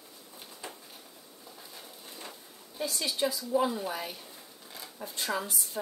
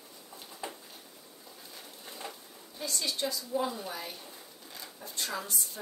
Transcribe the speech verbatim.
This is just one way of transfer.